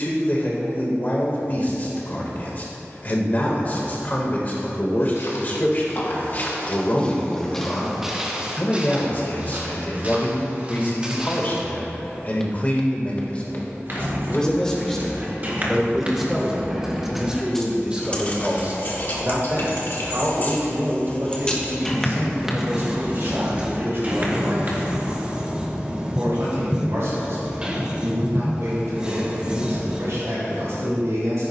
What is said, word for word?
Two, they had only wild beasts to guard against. And now, six convicts of the worst description were roaming the Levant. How many hours Kim spent in rubbing, greasing, and polishing them, and in cleaning the menus. It was a mystery story, but if we discovered the man, the mystery would be discovered also. Without that, how are we to know what the intent of those brutal shots with which we are blinded? For hunting arsonists, we would not wait until they had convinced us of a fresh act of hostility against